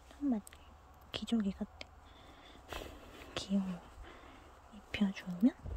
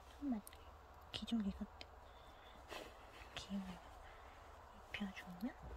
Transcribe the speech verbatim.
잠깐만, 기저귀 같아. 귀여워. 입혀주면